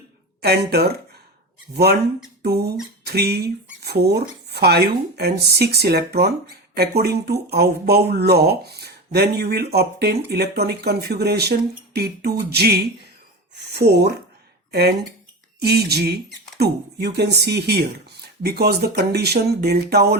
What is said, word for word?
enter one, two, three, four, five and six electron according to above law, then you will obtain electronic configuration T two G four and E G two. You can see here, because the condition delta O